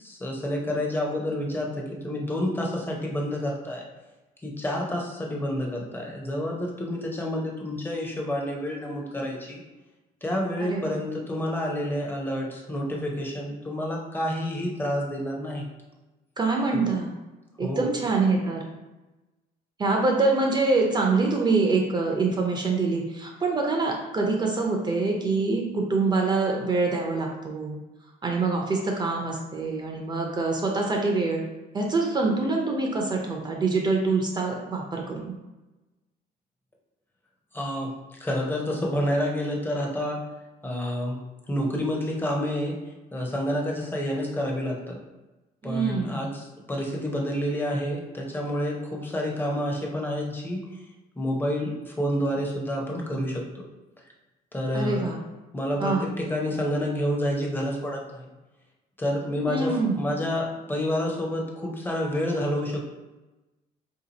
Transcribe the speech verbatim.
Select करायच्या अगोदर विचारतं, की तुम्ही दोन तासासाठी बंद करताय, की चार तासासाठी बंद करताय? जेव्हा जर तुम्ही त्याच्यामध्ये तुमच्या हिशोबाने वेळ नमूद करायची, त्या अरे वाह! वेळेपर्यंत तुम्हाला आलेले अलर्ट्स, नोटिफिकेशन तुम्हाला काहीही त्रास देणार नाहीत. काय तुम म्हणता? एकदम हो. छान हे तर. ह्याबद्दल म्हणजे चांगली तुम्ही एक अ, इन्फॉर्मेशन दिली. पण बघा ना, कधी कसं होते, की कुटुंबाला वेळ द्यावा लागतो आणि मग ऑफिसचं काम असते आणि मग अ, स्वतःसाठी वेळ. ह्याचं संतुलन तुम्ही कसं ठेवता डिजिटल टूल्सचा वापर करून? अ, खरं तर तसं म्हणायला गेलं तर आता अ, नोकरीमधली कामे अ, संगणकाच्या साहाय्यानेच करावी लागतात. पण हं. आज परिस्थिती बदललेली आहे. त्याच्यामुळे खूप सारी कामं अशी पण आहेत, जी मोबाईल फोनद्वारे सुद्धा आपण करू शकतो. तर अरे अ, वाह! मला वाह! प्रत्येक ठिकाणी संगणक घेऊन जायची गरज पडत नाही. तर मी माझ्या फ हं. माझ्या परिवारासोबत खूप सारा वेळ घालवू शकतो.